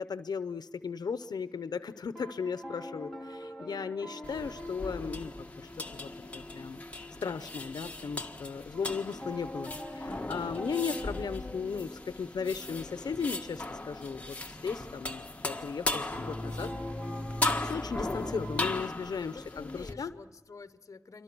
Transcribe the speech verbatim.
Я так делаю и с такими же родственниками, да, которые также меня спрашивают. Я не считаю, что, ну, как-то что-то вот такое прям страшное, да, потому что злого умысла не было. А, у меня нет проблем, ну, с какими-то навязчивыми соседями, честно скажу. Вот здесь, там, я приехала год назад, все очень дистанцировано, мы не сближаемся как друзья. Вот строить эти границы.